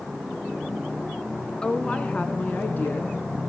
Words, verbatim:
Oh, I hadn't the idea.